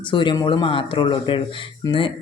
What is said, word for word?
സൂര്യമോൾ മാത്രമേ ഉള്ളൂ കേട്ടോ ഇന്ന്